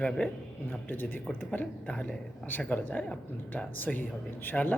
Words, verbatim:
এভাবে আপনি যদি করতে পারেন তাহলে আশা করা যায় আপনারটা সহি হবে ইনশাআল্লাহ।